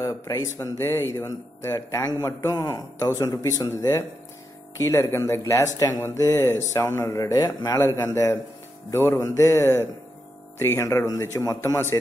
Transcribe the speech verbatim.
Price வந்து இது வந்து டேங்க் மட்டும் தௌசண்ட் ருபீஸ் வந்தது. கீழே இருக்க அந்த கிளாஸ் டேங்க் வந்து செவன் ஹண்ட்ரடு, மேலே இருக்க அந்த டோர் வந்து த்ரீ ஹண்ட்ரட் வந்துச்சு. மொத்தமாக